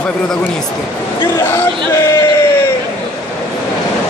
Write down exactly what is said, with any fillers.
Fai protagonisti. Grande!